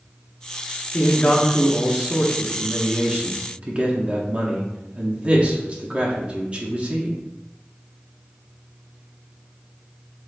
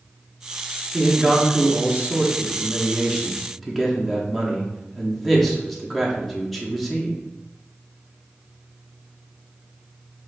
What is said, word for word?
He had gone through all sorts of humiliation to get him that money, and this was the gratitude she received.